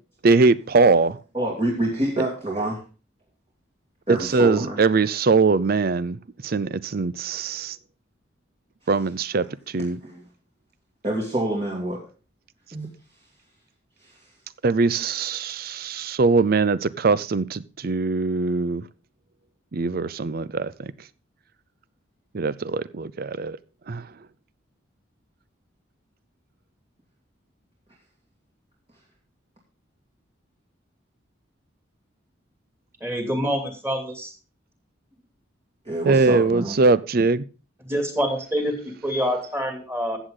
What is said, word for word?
They hate Paul. Oh, re- repeat that, the one. Every it says soul, right? Every soul of man. It's in it's in Romans chapter two. Every soul of man, what? Every soul of man that's accustomed to do evil or something like that, I think. You'd have to like look at it. Hey, good moment, fellas. Yeah, what's hey, up, what's man? up, Jig? I just want to say this before y'all turn uh